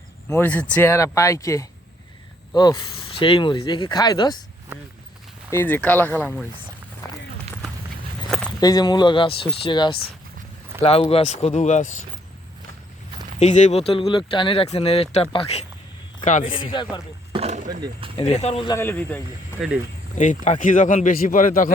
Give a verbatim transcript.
মরিচের চেহারা পাইকে ও সেই মরিচ একে খাই দোস এই যে কালা কালা মরিচ এই যে মূলা গাছ সর্ষে গাছ লাউ গাছ কদু গাছ এই যে বোতলগুলো টানে রাখছেন এর একটা পাখি কাঁদছে এই পাখি যখন বেশি পড়ে তখন